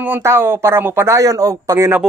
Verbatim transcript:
Mong tao para mopadayon og panginabuhi